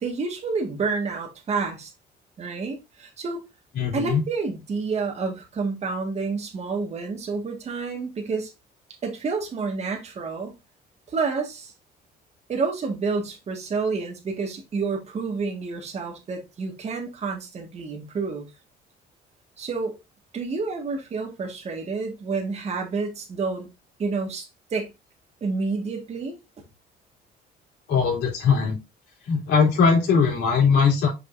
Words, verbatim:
they usually burn out fast, right? So I like Mm-hmm. the idea of compounding small wins over time because it feels more natural. Plus, it also builds resilience because you're proving yourself that you can constantly improve. So, do you ever feel frustrated when habits don't, you know, stick immediately? All the time. I try to remind myself